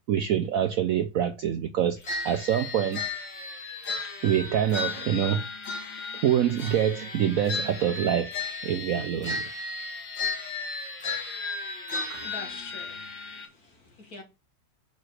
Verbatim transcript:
we should actually practice, because at some point we kind of, you know, won't get the best out of life if we are lonely. That's true. If you're